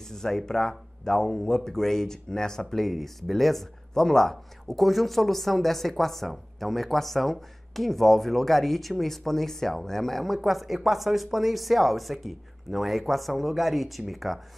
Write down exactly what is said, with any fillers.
aí para dar um upgrade nessa playlist, beleza? Vamos lá. O conjunto de solução dessa equação. Então, uma equação que envolve logaritmo e exponencial. É uma equação exponencial isso aqui, não é equação logarítmica.